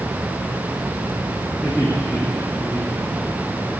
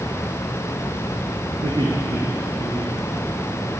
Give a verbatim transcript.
(no speech)